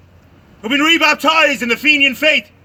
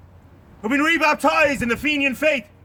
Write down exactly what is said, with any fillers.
who've been rebaptized in the Fenian faith,